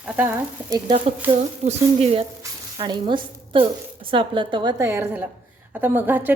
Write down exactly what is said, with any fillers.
आता एकदा फक्त पुसून घेऊयात आणि मस्त असा आपला तवा तयार झाला. आता मघाच्या